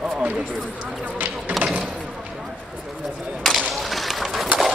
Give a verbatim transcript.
O, o,